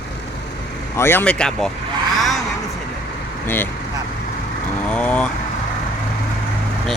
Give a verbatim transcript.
อ๋อยังไม่กลับบ่ยังไม่เสร็จเลยนี่ครับอ๋อนี่